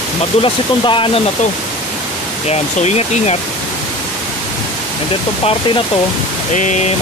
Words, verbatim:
Madulas itong daanan na to. Yan, so ingat-ingat. And then itong parte na to, eh